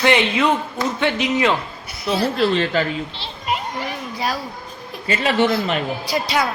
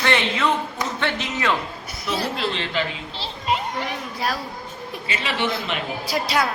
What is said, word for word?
યુગ ઉર્ફે દિન્યો. તો શું કેવું છે તારું યુગ? જાવું. કેટલા ધોરણમાં આવ્યો? છઠ્ઠામાં.